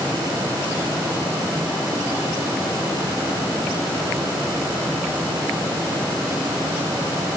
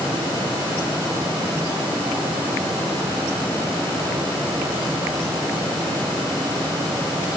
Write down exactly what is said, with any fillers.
(no speech)